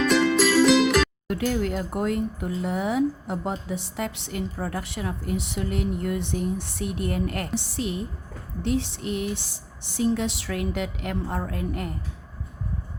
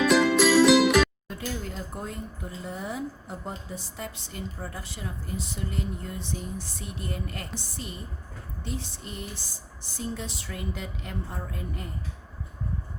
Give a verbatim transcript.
Today we are going to learn about the steps in production of insulin using cDNA. See, this is single-stranded mRNA.